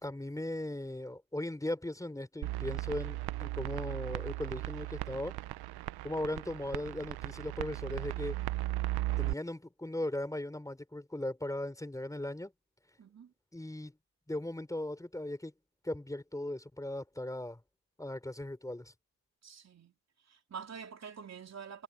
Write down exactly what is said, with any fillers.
A mí me, hoy en día pienso en esto y pienso en, en cómo el colegio en el que estaba, cómo habrán tomado la, la noticia los profesores de que tenían un cronograma y una malla curricular para enseñar en el año Ujú. y de un momento a otro te había que cambiar todo eso para adaptar a, a dar clases virtuales. Sí. Más todavía porque al comienzo de la